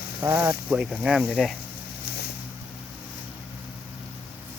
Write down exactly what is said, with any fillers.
ปาดกล้วยก็งามอยู่เด้